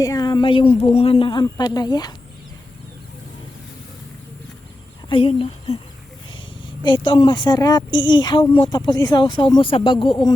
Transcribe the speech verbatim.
Ama yung bunga ng ampalaya. Ayun, no. Ito ang masarap. Iihaw mo tapos isawsaw mo sa bagoong